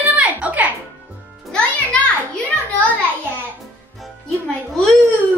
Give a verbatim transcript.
gonna win. Okay. No, you're not. You don't know that yet. You might lose.